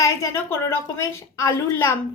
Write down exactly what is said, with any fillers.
গায়ে যেন কোনো রকমের আলুর লাম্প